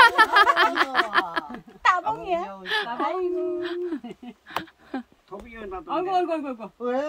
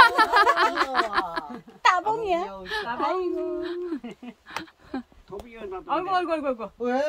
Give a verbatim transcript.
따봉이야? 따봉. 더빙이 나도. 아이고 아이고 아이고 아이고. 왜?